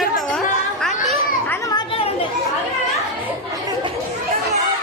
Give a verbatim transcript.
Aunty అన్న మాట్లాడండి.